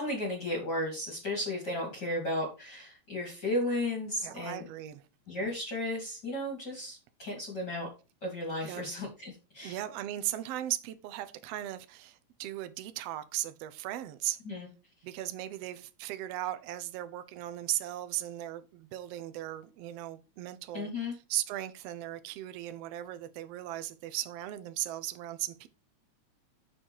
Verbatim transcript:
only gonna get worse, especially if they don't care about your feelings Yeah, I and agree. your stress, you know, just cancel them out of your life or Yep. something. Yep. I mean, sometimes people have to kind of do a detox of their friends Mhm. because maybe they've figured out as they're working on themselves and they're building their, you know, mental Mhm. strength and their acuity and whatever that they realize that they've surrounded themselves around some people